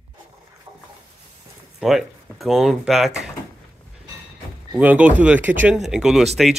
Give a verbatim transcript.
All right, going back. We're going to go through the kitchen and go to a stage